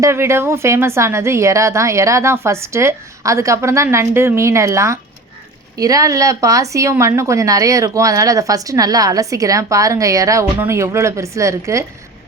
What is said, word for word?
இதை விடவும் ஃபேமஸ் ஆனது எறா தான். எறா தான் ஃபஸ்ட்டு, அதுக்கப்புறம் தான் நண்டு மீன் எல்லாம். இறாலில் பாசியும் மண்ணும் கொஞ்சம் நிறைய இருக்கும், அதனால் அதை ஃபஸ்ட்டு நல்லா அலசிக்கிறேன். பாருங்கள் எறா ஒன்று ஒன்று எவ்வளோ பெருசில் இருக்குது.